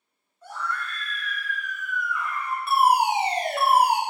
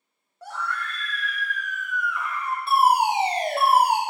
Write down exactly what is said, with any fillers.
(no speech)